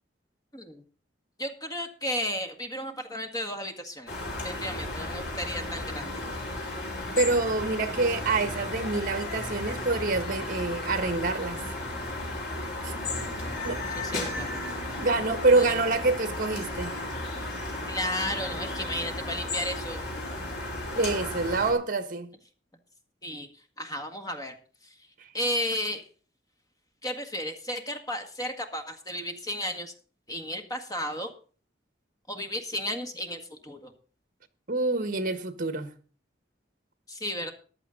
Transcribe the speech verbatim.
Hmm. Yo creo que vivir en un apartamento de dos habitaciones, definitivamente, no me gustaría tan grande. Pero mira que a esas de mil habitaciones podrías ve- eh, arrendarlas. No, Eso es cierto. ganó, pero ganó la que tú escogiste. Claro, no, es que imagínate para limpiar eso. Esa es la otra, sí. Sí, ajá, vamos a ver. Eh, ¿qué prefieres? ¿Ser capa- ser capaz de vivir cien años en el pasado o vivir cien años en el futuro? Uy, en el futuro. Sí, ¿verdad?